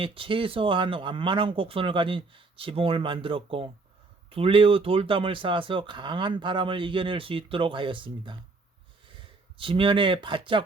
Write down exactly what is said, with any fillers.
최소한 완만한 곡선을 가진 지붕을 만들었고 둘레의 돌담을 쌓아서 강한 바람을 이겨낼 수 있도록 하였습니다. 지면에 바짝